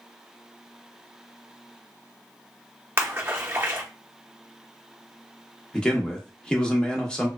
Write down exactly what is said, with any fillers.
Begin with, he was a man of some